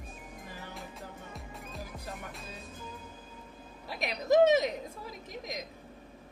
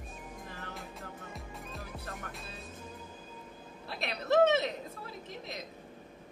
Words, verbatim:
No, it's talking about, no, it's talking about this. I gave it, look, it's hard to get it.